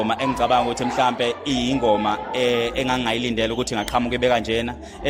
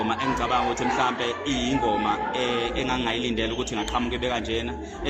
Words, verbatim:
Ngoma engicabanga ukuthi mhlambe iyingoma engangayilindela ukuthi ngaqhamuke bekanjena